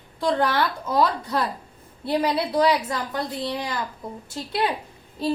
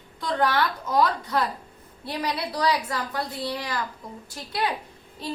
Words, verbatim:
तो रात और घर, ये मैंने दो एग्जाम्पल दिए हैं आपको, ठीक है।